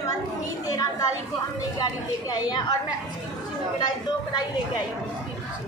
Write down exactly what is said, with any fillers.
ही तेरह तारीख को हमने गाड़ी लेके आई है और मैं उसकी खुशी में कढ़ाई दो कढ़ाई लेके आई हूँ।